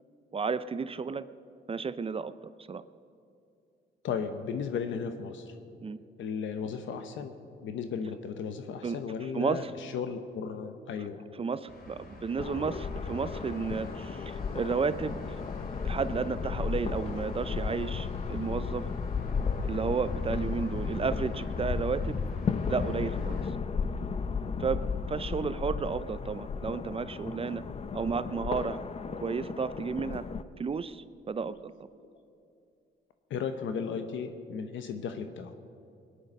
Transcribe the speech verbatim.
وعارف تدير شغلك، فأنا شايف إن ده أفضل بصراحة. طيب بالنسبة لنا هنا في مصر، إمم. ال الوظيفة أحسن بالنسبة لمرتبات الوظيفة في أحسن في والّا مصر الشغل الحُر؟ أيوه. في مصر لأ، بالنسبة لمصر في مصر إن الرواتب الحد الأدنى بتاعها قليل أوي، ما يقدرش يعيّش الموظف اللي هو بتاع اليومين دول، الaverage بتاع الرواتب لأ قليل خالص. ف فالشغل الحُر أفضل طبعًا، لو أنت معاك شغلانة أو معاك مهارة كويسة تعرف تجيب منها فلوس، فده أفضل طبعًا. إيه رأيك في مجال الIT من حيث الدخل بتاعه؟